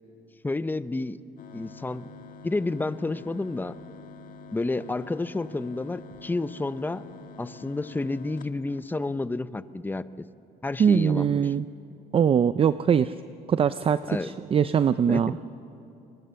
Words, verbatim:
Şöyle bir insan birebir ben tanışmadım da böyle arkadaş ortamındalar. iki yıl sonra aslında söylediği gibi bir insan olmadığını fark ediyor herkes. Her şeyi yalanmış. Hmm. Oo, yok hayır. Bu kadar sert hiç Evet. yaşamadım ya.